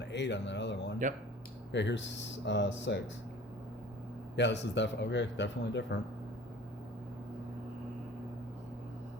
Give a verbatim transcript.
eight on that other one. Yep. Okay, here's uh, six. Yeah, this is definitely okay. Definitely different.